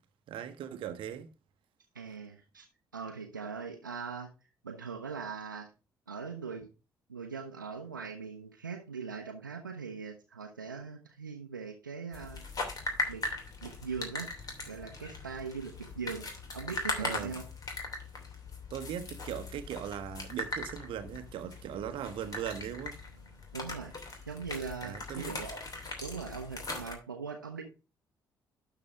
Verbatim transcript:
Đấy kiểu kiểu thế. À, ờ thì trời ơi, à, bình thường đó là ở người người dân ở ngoài miền khác đi lại Đồng Tháp á, thì họ sẽ thiên về cái à, miệt miệt vườn á, gọi là cái style du lịch miệt vườn. Ông biết cái khái niệm này Ờ, không? tôi biết cái kiểu cái kiểu là biệt thự sân vườn ấy, kiểu kiểu nó là vườn vườn đấy đúng không? Đúng rồi, giống như Đấy, là tôi ví biết. dụ, đúng rồi ông, thì mà, mà quên ông đi